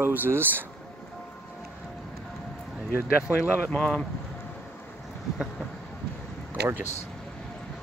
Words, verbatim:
Roses. You'd definitely love it, Mom. Gorgeous.